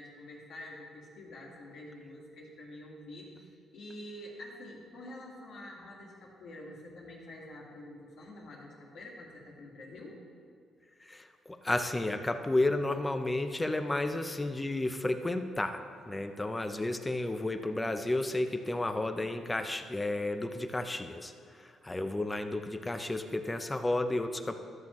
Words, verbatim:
de conversar, eu vou pesquisar sobre as músicas para mim ouvir. E, assim, com relação à roda de capoeira, você também faz a apresentação da roda de capoeira quando você está aqui no Brasil? Assim, a capoeira normalmente ela é mais assim de frequentar, né? Então, às vezes tem, eu vou ir para o Brasil, eu sei que tem uma roda aí em Caxi, é, Duque de Caxias. Aí eu vou lá em Duque de Caxias porque tem essa roda e outros